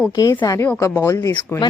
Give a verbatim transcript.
ఒకేసారి ఒక బౌల్ తీసుకుని